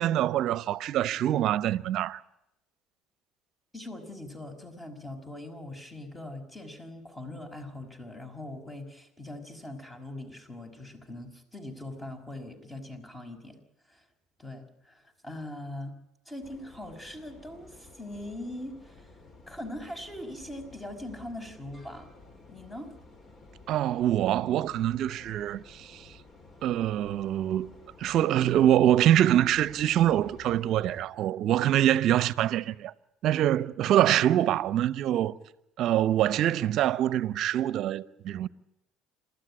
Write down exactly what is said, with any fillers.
的或者好吃的食物吗？在你们那儿？其实我自己做做饭比较多，因为我是一个健身狂热爱好者，然后我会比较计算卡路里说，就是可能自己做饭会比较健康一点。对，呃，最近好吃的东西，可能还是一些比较健康的食物吧。你呢？哦，我我可能就是，呃，说的呃，我我平时可能吃鸡胸肉稍微多一点，然后我可能也比较喜欢健身这样。但是说到食物吧，我们就呃，我其实挺在乎这种食物的这种